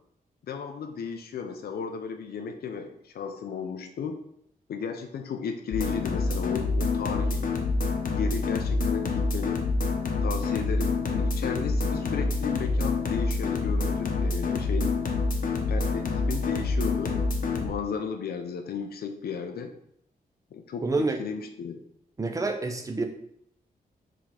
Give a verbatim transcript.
devamlı değişiyor. Mesela orada böyle bir yemek yeme şansım olmuştu ve gerçekten çok etkileyiciydi mesela. O o tarihi yeri gerçekten gitmeni tavsiye ederim. İçeridesi sürekli mekân değişiyor. Görüntü, eee, şeyin, perspektifin değişiyordu. Manzaralı bir yerdi zaten, yüksek bir yerde. Çok Bunun ne etkilemişti beni. ne kadar eski bir